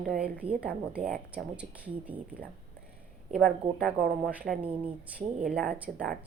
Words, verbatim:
Oil দিয়ে তার মধ্যে এক চামচ ঘি দিয়ে দিলাম। এবার গোটা গরম মশলা নিয়ে নিচ্ছি, এলাচ, দারচিনি,